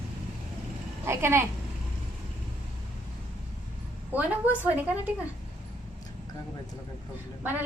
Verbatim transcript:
आहे का नाही? हो ना बस, होणे का ना? ठीक आहे, मला